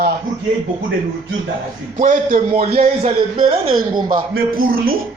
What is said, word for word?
Pour qu'il y ait beaucoup de nourriture dans la ville. Mais pour nous,